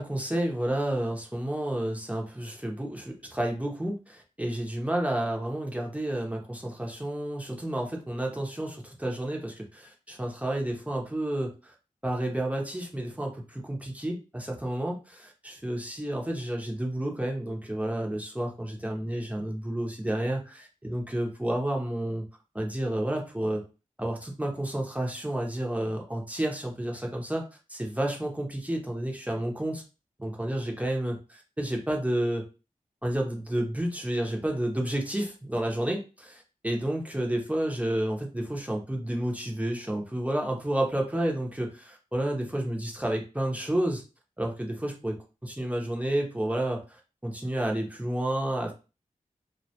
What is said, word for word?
conseil, voilà, heu, en ce moment, heu, c'est un peu je fais beau je je travaille beaucoup et j'ai du mal à vraiment garder, heu, ma concentration, surtout ma en fait, mon attention sur toute la journée parce que je fais un travail des fois un peu, heu, pas rébarbatif, mais des fois un peu plus compliqué à certains moments. Je fais aussi en fait, j'ai j'ai deux boulots quand même, donc heu, voilà, le soir quand j'ai terminé, j'ai un autre boulot aussi derrière et donc heu, pour avoir mon on va dire, heu, voilà, pour, heu, avoir toute ma concentration, à dire, heu, entière, si on peut dire ça comme ça, c'est vachement compliqué étant donné que je suis à mon compte. Donc on va dire, j'ai quand même, en fait, j'ai pas de on va dire de de but, je veux dire, j'ai pas de d'objectif dans la journée et donc heu, des fois je en fait, des fois, je suis un peu démotivé, je suis un peu, voilà, un peu raplapla et donc heu, voilà, des fois, je me distrais avec plein de choses, alors que des fois, je pourrais continuer ma journée pour, voilà, continuer à aller plus loin,